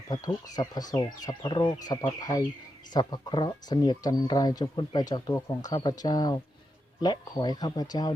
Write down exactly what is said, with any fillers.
พทุกข์สัพพโศกสัพพโรคสัพพภัยสัพพเคราะห์เสนียดจันไรจงพ้นไปจากตัวของข้าพเจ้าและขอให้ข้าพเจ้า